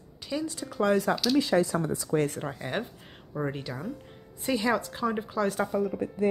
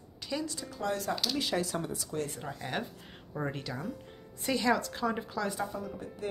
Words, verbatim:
tends to close up. Let me show you some of the squares that I have already done. See how it's kind of closed up a little bit there?